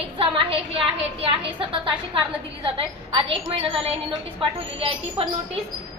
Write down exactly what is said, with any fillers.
Exam आहे, हे आहे, ते आहे, सतत अशी कारणं दिली जात आहेत. आज एक महिना झाला यांनी नोटीस पाठवलेली आहे, ती पण नोटीस